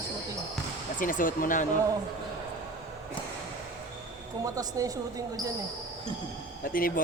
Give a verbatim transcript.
Kasi nasuot mo na, no? Oo. Kumatas na yung shooting ko dyan eh. Pati ni